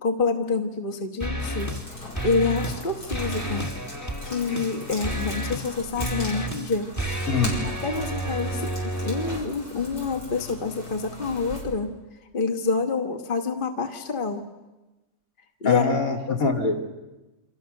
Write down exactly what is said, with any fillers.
complementando o que você disse, ele é astrofísica, que, é, não sei se você sabe, na Índia, hum. até mesmo país, um, uma pessoa vai se casar com a outra, eles olham, fazem um mapa astral. E ah, aí,